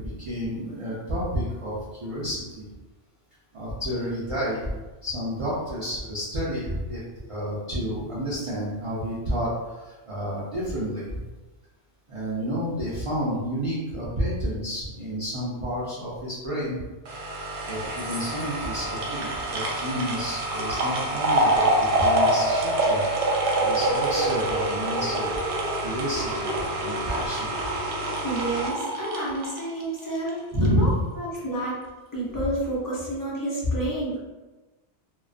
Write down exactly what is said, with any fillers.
became a topic of curiosity. After he died, some doctors studied it uh, to understand how he thought uh, differently. And you know, they found unique uh, patterns in some parts of his brain. But even scientists agree that genius is not only about the brain's structure, it is also about the mindset, curiosity, and passion. Yes, and Einstein himself, you know, once liked people focusing on his brain.